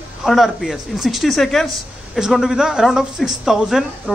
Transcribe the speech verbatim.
one hundred R P S. In sixty seconds, it's going to be the around of six thousand